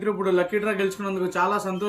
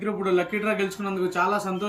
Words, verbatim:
ఇప్పుడు lucky draw గెలుచుకున్నందుకు చాలా సంతోషం.